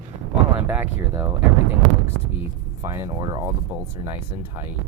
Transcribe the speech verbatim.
While I'm back here though, everything looks to be fine in order. All the bolts are nice and tight.